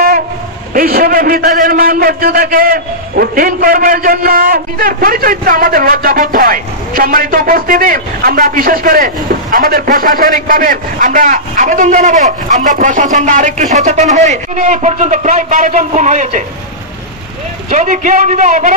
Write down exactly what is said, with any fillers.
বিশ্বব্যাপী তাদের মান মর্যাদাকে উত্তীর্ণ করবার জন্য নিজের পরিচয়টা আমাদের লজ্জাবোধ হয়। সম্মানিত উপস্থিতি, আমরা বিশেষ করে আমাদের প্রশাসনিক ভাবে আমরা আবেদন জানাবো, আমরা প্রশাসনরা আরেকটু সচেতন হই। এই পর্যন্ত প্রায় বারো জন খুন হয়েছে। যদি কেউ যদি